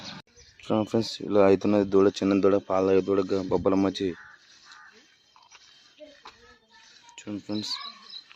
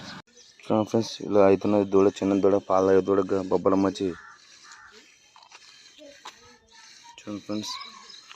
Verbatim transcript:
Friends ఇలా అవుతున్నది దూడ, చిన్న దూడ, పాల దూడ, బొబ్బల మచ్చి చూడండి ఫ్రెండ్స్.